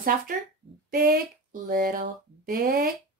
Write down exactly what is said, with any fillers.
Softer, big, little, big,